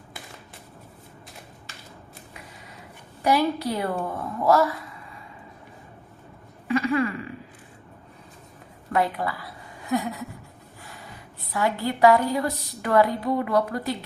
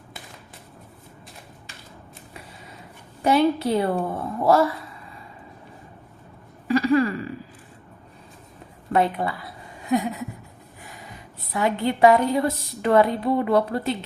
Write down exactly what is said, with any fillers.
Thank you. Wah. Baiklah. Sagittarius dua ribu dua puluh tiga.